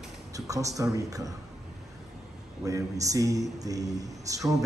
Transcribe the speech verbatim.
to Costa Rica, where we see the strawberry